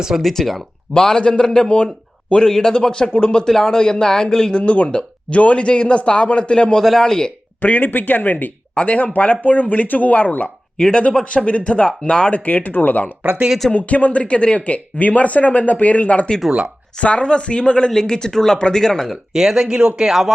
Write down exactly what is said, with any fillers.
ശ്രദ്ധിച്ചു കാണും. ബാലചന്ദ്രന്റെ മോൻ ഒരു ഇടതുപക്ഷ കുടുംബത്തിലാണ് എന്ന ആംഗിളിൽ നിന്നുകൊണ്ട് ജോലി ചെയ്യുന്ന സ്ഥാപനത്തിലെ മുതലാളിയെ പ്രീണിപ്പിക്കാൻ വേണ്ടി അദ്ദേഹം പലപ്പോഴും വിളിച്ചുകൂവാറുള്ള ഇടതുപക്ഷ വിരുദ്ധത നാട് കേട്ടിട്ടുള്ളതാണ്. പ്രത്യേകിച്ച് മുഖ്യമന്ത്രിക്കെതിരെയൊക്കെ വിമർശനം എന്ന പേരിൽ നടത്തിയിട്ടുള്ള സർവ്വ സീമകളും ലംഘിച്ചിട്ടുള്ള പ്രതികരണങ്ങൾ ഏതെങ്കിലുമൊക്കെ അവ